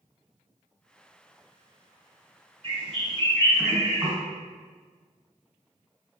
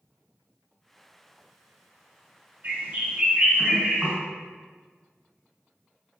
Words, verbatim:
(no speech)